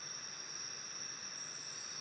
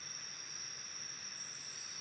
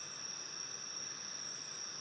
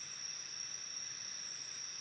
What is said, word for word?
(no speech)